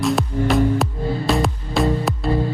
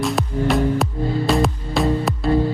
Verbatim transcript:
(no speech)